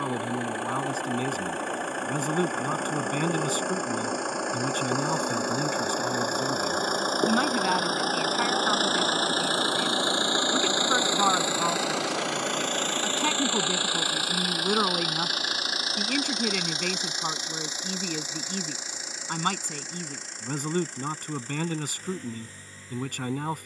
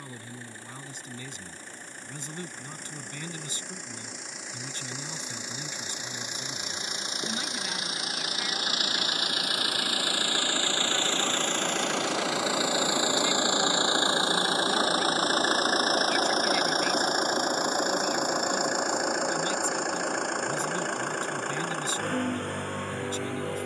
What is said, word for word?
him in the wildest amazement, resolute not to abandon a scrutiny in which I now felt an interest all absorbing. We might have added that the entire composition was look at the first bar of the Alchemist. The technical difficulties mean literally nothing. The intricate and evasive parts are as easy as the easiest. I might say easy. Resolute not to abandon a scrutiny in which I now